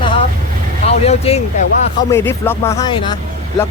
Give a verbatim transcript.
นะครับเอาเดียวจริงแต่ว่าเขามีดิฟล็อกมาให้นะ